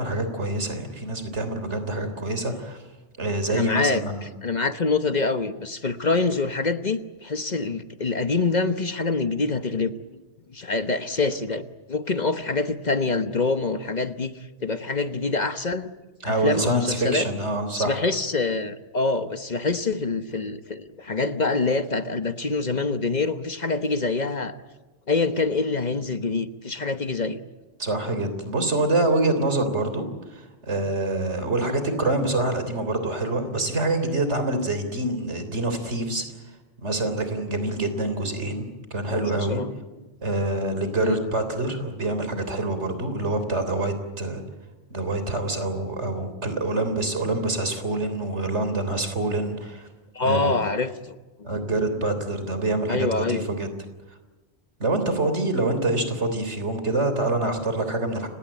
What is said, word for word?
حاجات كويسة، يعني في ناس بتعمل بجد حاجات كويسة. آه، انا زي معاك مثلا. انا معاك في النقطه دي قوي، بس في الكرايمز والحاجات دي بحس ال- القديم ده مفيش حاجه من الجديد هتغلبه. مش عارف، ده احساسي دايما. ممكن اه في الحاجات التانية الدراما والحاجات دي تبقى في حاجات جديده احسن، أو افلام او الساينس مسلسلات. فيكشن، اه بس صح. بحس اه بس بحس في ال... في ال... في الحاجات بقى اللي هي بتاعت الباتشينو زمان ودينيرو مفيش حاجه هتيجي زيها. ايا كان ايه اللي هينزل جديد مفيش حاجه هتيجي زيه. صح جدا. بص، هو ده وجهة نظر برضو. آه والحاجات الكرايم بصراحة القديمة برضو حلوة، بس في حاجات جديدة اتعملت زي دين دين اوف ثيفز مثلا. ده كان جميل جدا، جزئين كان حلو مش قوي. بصراحه. آه لجاريت باتلر بيعمل حاجات حلوة برضو، اللي هو بتاع ذا وايت ذا وايت هاوس، او او اولمبس اولمبس هاز فولن ولندن هاز فولن. اه عرفته. جاريت باتلر ده بيعمل حاجات ايوه ايوه. لطيفة جدا. لو انت فاضي، لو انت قشطة فاضي في يوم كده، تعالى انا اختار لك حاجة من الحاجات